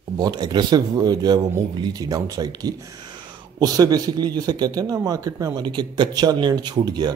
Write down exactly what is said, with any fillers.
बहुत एग्रेसिव जो है वो मूव ली थी डाउन साइड की, उससे बेसिकली जिसे कहते हैं ना मार्केट में हमारी कि कच्चा लैंड छूट गया